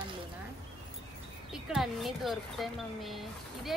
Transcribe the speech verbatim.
ఇక్కడ అన్నీ దొరుకుతాయి మమ్మీ. ఇదే